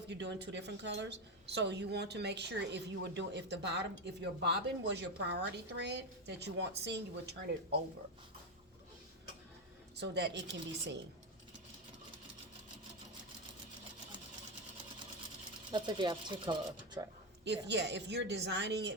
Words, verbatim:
if you're doing two different colors. So you want to make sure if you were doing, if the bottom, if your bobbin was your priority thread that you want seen, you would turn it over so that it can be seen. That's if you have two color tray. If yeah. yeah, if you're designing it